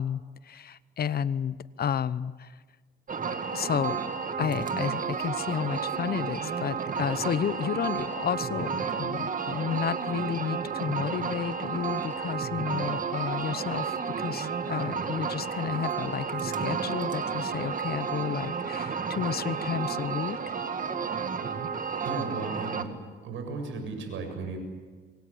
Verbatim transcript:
And, um, so I I I can see how much fun it is, but, uh, so you you don't also not really need to motivate you because, you know, uh, yourself because, uh, you just kinda have a, like, a schedule that you say, "Okay, I go, like, two or three times a week?" Yeah, well, we're going to the beach, like, maybe